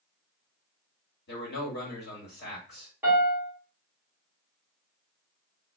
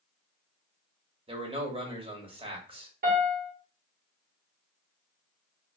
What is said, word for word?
There were no runners on the sacks.